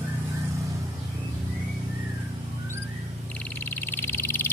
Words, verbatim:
(no speech)